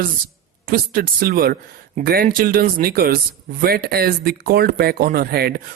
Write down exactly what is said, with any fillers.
twisted silver grandchildren's knickers, wet as the cold pack on her head,